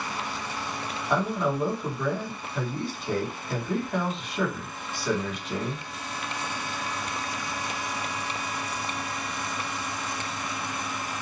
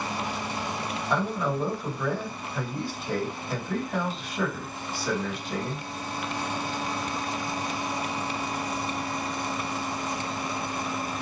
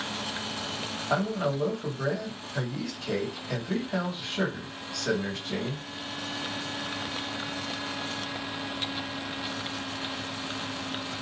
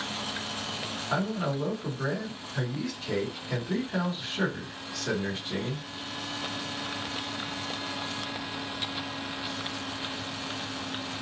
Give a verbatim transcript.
"I want a loaf of bread, a yeast cake, and three pounds of sugar," said Nurse Jane.